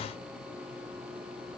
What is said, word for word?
(no speech)